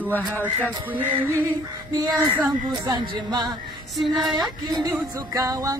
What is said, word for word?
Wahalka kunini nia zangu za njema sina yakini utuka wangu.